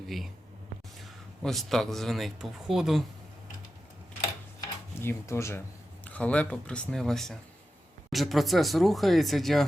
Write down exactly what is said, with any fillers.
Дві. Ось так дзвенить по входу. Їм теж халепа приснилася. Отже, процес рухається.